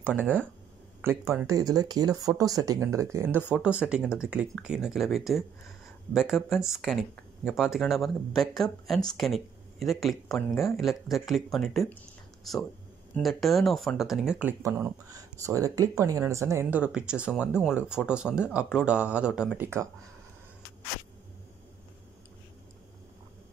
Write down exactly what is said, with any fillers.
பண்ணுங்கள். கிளிக் பண்ணிவிட்டு இதில் கீழே ஃபோட்டோ செட்டிங்னு இருக்குது. இந்த ஃபோட்டோ செட்டிங்கிறது கிளிக் கீழே கீழே வைத்து பேக்கப் அண்ட் ஸ்கேனிங் இங்கே பார்த்திங்கன்னா பாருங்கள் பேக்கப் அண்ட் ஸ்கேனிங் இதை கிளிக் பண்ணுங்கள். இல்லை இதை கிளிக் பண்ணிவிட்டு ஸோ இந்த டேர்ன் ஆஃப் பண்ணுறதை நீங்கள் கிளிக் பண்ணணும். ஸோ இதை கிளிக் பண்ணிங்கன்னு சொன்னால் எந்த ஒரு பிக்சர்ஸும் வந்து உங்களுக்கு ஃபோட்டோஸ் வந்து அப்லோட் ஆகாது ஆட்டோமேட்டிக்காக.